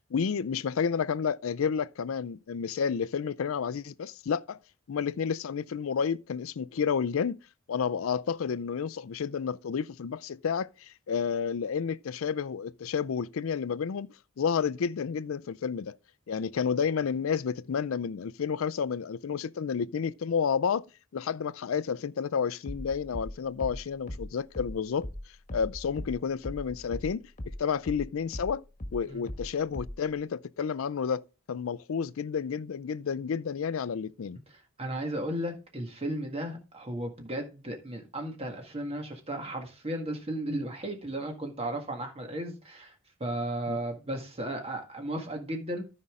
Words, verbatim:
ومش محتاج ان انا كامله اجيب لك كمان مثال لفيلم الكريم عبد العزيز بس لا، هما الاثنين لسه عاملين فيلم قريب كان اسمه كيرة والجن، وانا اعتقد انه ينصح بشده انك تضيفه في البحث بتاعك. آه، لان التشابه التشابه والكيمياء اللي ما بينهم ظهرت جدا جدا في الفيلم ده. يعني كانوا دايما الناس بتتمنى من ألفين وخمسة ومن ألفين وستة ان الاثنين يجتمعوا مع بعض، لحد ما اتحققت في ألفين وثلاثة وعشرين باين او ألفين وأربعة وعشرين، انا مش متذكر بالظبط. آه، بس هو ممكن يكون الفيلم من سنتين اجتمع فيه الاثنين سوا. و- والتشابه التام اللي انت بتتكلم عنه ده كان ملحوظ جدا جدا جدا جدا يعني على الاثنين. انا عايز اقول لك الفيلم ده هو بجد من امتع الافلام اللي انا شفتها حرفيا. ده الفيلم الوحيد اللي انا كنت اعرفه عن احمد عز. فبس موافقك جدا